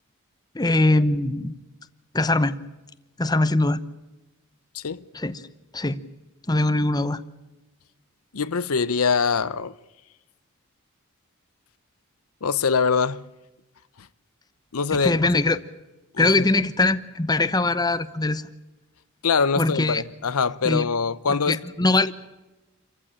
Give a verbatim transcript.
Eh, casarme. Casarme sin duda. ¿Sí? Sí, sí. No tengo ninguna duda. Yo preferiría, no sé, la verdad. No Es que sabría qué depende, creo, creo que tienes que estar en, en pareja para responder eso. Claro, no estoy en pareja. Ajá, Porque, pero cuando es porque no vale.